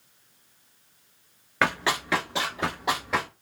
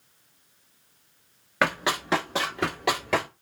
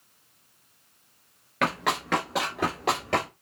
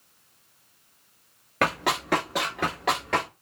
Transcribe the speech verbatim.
(no speech)